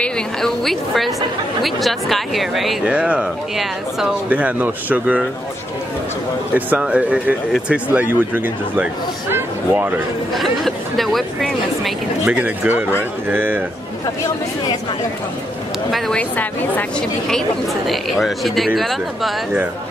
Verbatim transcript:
We first, we just got here, right? Yeah. Yeah, so. They had no sugar. It sound, it, it, it tasted like you were drinking just like water. The whipped cream is making it. Making it good, right? Yeah. By the way, Savvy is actually behaving today. Oh yeah, she, she did good today. On the bus. Yeah.